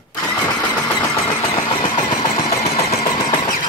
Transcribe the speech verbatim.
(no speech)